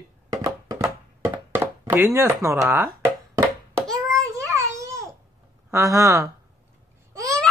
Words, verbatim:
ఏం చేస్తున్నావురా? ఆహా